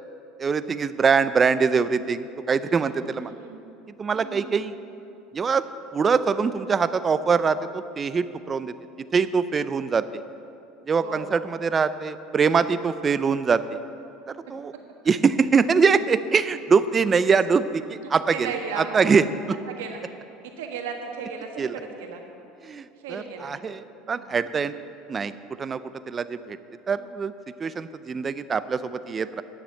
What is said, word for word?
Everything is brand, brand is everything. तो काहीतरी म्हणते त्याला मा- की तुम्हाला काही काही जेव्हा पुढं चालून तुमच्या हातात ऑफर राहते तो तेही ठुकरावून देते, तिथेही तो फेल होऊन जाते. जेव्हा कन्सर्टमध्ये राहते प्रेमातही तो फेल होऊन जाते. तर तो म्हणजे डुबती नैया डुबती की आता गेले नाही आता गेले आता गेला. इथे गेला, तिथे गेला, गेलं. सगळीकडेच गेला. फेल तर गेला. आहे. पण ऍट द एंड नाही, कुठं ना कुठं त्याला जे भेटते तर सिच्युएशन तर जिंदगीत आपल्यासोबत येत राहते.